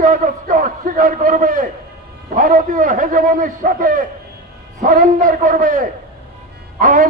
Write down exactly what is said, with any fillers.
আগস্টকে অস্বীকার করবে, ভারতীয় হেজেমনির সাথে সারেন্ডার করবে।